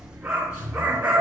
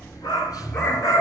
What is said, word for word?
(no speech)